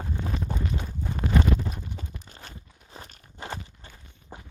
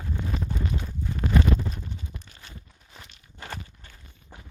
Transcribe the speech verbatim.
(no speech)